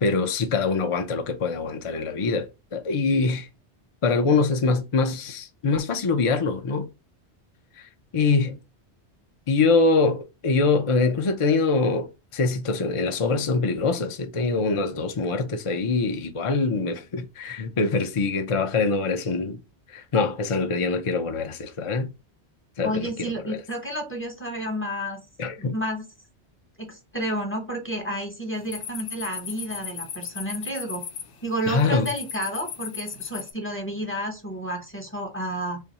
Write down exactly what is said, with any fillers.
pero sí cada uno aguanta lo que puede aguantar en la vida. Y para algunos es más, más, más fácil obviarlo, ¿no? Y, y yo, yo eh, incluso he tenido, o sea, situaciones, en las obras son peligrosas, he tenido unas dos muertes ahí, igual me, me persigue, trabajar en obras es un... No, es algo que yo no quiero volver a hacer, ¿sabes? Es algo que no Oye, sí, quiero lo- volver a creo hacer. que lo tuyo es todavía más, más extremo, ¿no? Porque ahí sí ya es directamente la vida de la persona en riesgo. Digo, lo otro es Claro, delicado porque es su estilo de vida, su acceso a